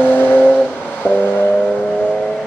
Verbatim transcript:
(no speech)